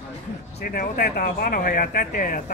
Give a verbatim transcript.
Sinne otetaan vanhoja tätejä.